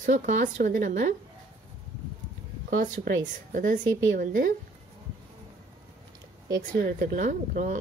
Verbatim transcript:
So cost வந்து நம்ம cost price அதாவது சிபிஐ வந்து எக்ஸ்னு எடுத்துக்கலாம். அப்புறம்